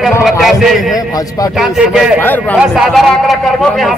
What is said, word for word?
भाजपा के fire brand